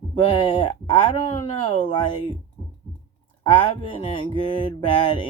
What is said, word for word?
But I don't know, like, I've been in good, bad,